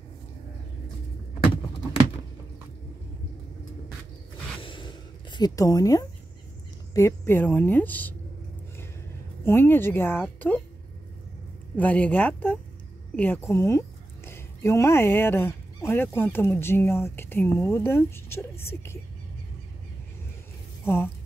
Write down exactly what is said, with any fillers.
Fitônia, peperônias, unha de gato, variegata e a comum, e uma era. Olha quanta mudinha, ó, que tem muda. Deixa eu tirar esse aqui. Ó,